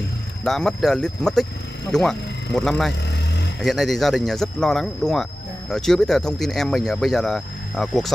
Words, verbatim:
đã mất mất tích, đúng không ạ? Một năm nay. Hiện nay thì gia đình rất lo lắng, đúng không ạ? Chưa biết là thông tin em mình bây giờ là cuộc sống